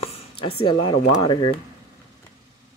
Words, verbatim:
I see a lot of water here.